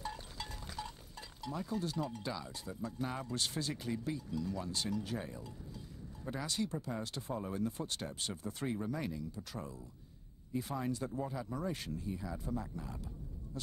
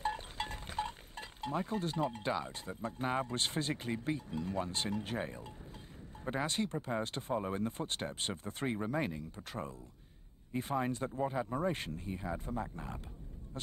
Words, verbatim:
Michael does not doubt that McNab was physically beaten once in jail. But as he prepares to follow in the footsteps of the three remaining patrol, he finds that what admiration he had for McNab